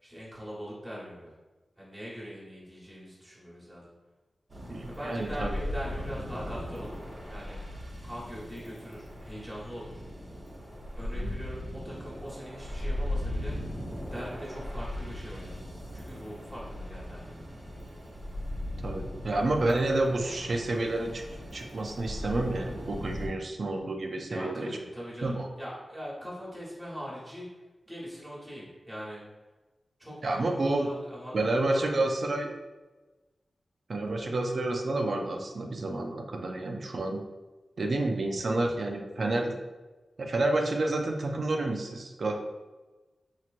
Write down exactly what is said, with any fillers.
İşte en kalabalık derbi. Yani neye göre en iyi diyeceğimizi düşünmemiz lazım. Bence evet, derbi, derbi biraz daha katlı olur. Yani kan gövdeyi götürür, heyecanlı olur. Örnek veriyorum, o takım o sene hiçbir şey yapamasa bile derbide çok farklı bir şey oynar. Çünkü ruhu farklı yani derbi. Tabii. Ya ama ben yine de bu şey seviyelere çık çıkmasını istemem yani. Boca Juniors'ın olduğu gibi seviyelere çık. Tabii canım. Tamam. Ya, ya kafa kesme harici gerisini okey. Yani çok... Ya ama bu Fenerbahçe Galatasaray Fenerbahçe Galatasaray arasında da vardı aslında bir zamana kadar yani. Şu an dediğim gibi insanlar yani Fener ya Fenerbahçeliler zaten takımdan ümitsiz. Gal